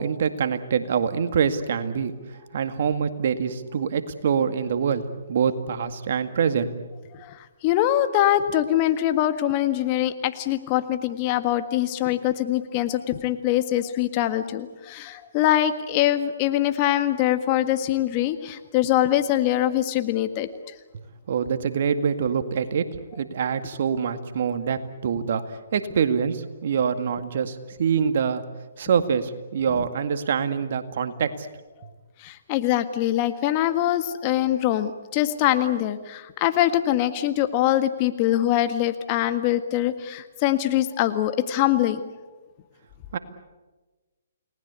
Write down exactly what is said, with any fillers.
interconnected our interests can be, and how much there is to explore in the world, both past and present. You know, that documentary about Roman engineering actually got me thinking about the historical significance of different places we travel to. Like, if even if I'm there for the scenery, there's always a layer of history beneath it. Oh, that's a great way to look at it. It adds so much more depth to the experience. You're not just seeing the surface, you're understanding the context. Exactly, like when I was in Rome, just standing there, I felt a connection to all the people who had lived and built there centuries ago. It's humbling.